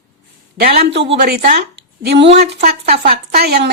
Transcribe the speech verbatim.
Dalam tubuh berita, dimuat fakta-fakta yang